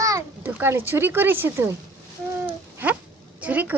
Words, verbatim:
দোকানে চুরি করেছে তুই? হ্যাঁ, চুরি